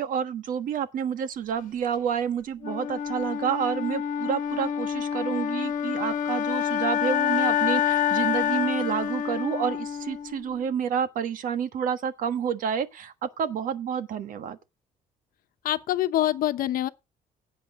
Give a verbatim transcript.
और जो भी आपने मुझे सुझाव दिया हुआ है मुझे बहुत अच्छा लगा और मैं पूरा-पूरा कोशिश करूँगी कि आपका जो सुझाव है वो मैं अपनी ज़िंदगी में लागू करूँ और इस चीज़ से जो है मेरा परेशानी थोड़ा-सा कम हो जाए। आपका बहुत-बहुत धन्यवाद। आपका भी बहुत-बहुत धन्यवाद।